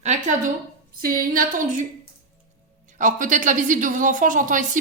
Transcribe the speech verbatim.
Un cadeau, c'est inattendu. Alors peut-être la visite de vos enfants, j'entends ici